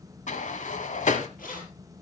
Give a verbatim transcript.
(no speech)